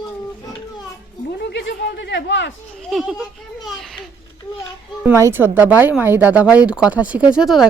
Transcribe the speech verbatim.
বুনু কিছু বলতে যায়, বস। মাই ছোদ্দা ভাই মাই দাদা ভাই কথা শিখেছে তো, তাই